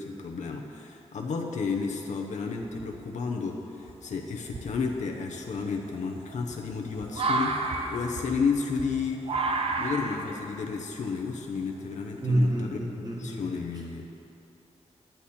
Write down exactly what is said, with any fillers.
il problema. A volte mi sto veramente preoccupando se effettivamente è solamente mancanza di motivazione o se è l'inizio di magari una fase di depressione. Questo mi mette veramente molta preoccupazione.